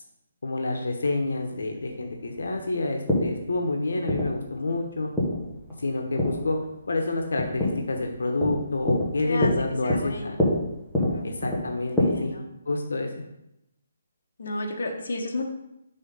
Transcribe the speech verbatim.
como las reseñas de de gente que dice: "Ah, sí, este, estuvo muy bien, a mí me gustó mucho", sino que busco cuáles son las características del producto o qué de Ah, sí, verdad que lo sea hace tan bonito. Ujú, exactamente, sí, entiendo. justo eso. No, yo creo sí, eso es muy